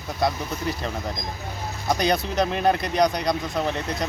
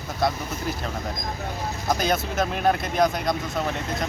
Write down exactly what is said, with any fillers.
कागदोपत्रीच ठेवण्यात आलेले आहे. आता या सुविधा मिळणार कधी असा एक आमचा सवाल आहे. त्याच्या